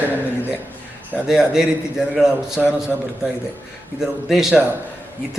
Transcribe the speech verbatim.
ಮೇಲಿದೆ. ಅದೇ ಅದೇ ರೀತಿ ಜನಗಳ ಉತ್ಸಾಹನೂ ಸಹ ಬರ್ತಾ ಇದೆ. ಇದರ ಉದ್ದೇಶ ಈ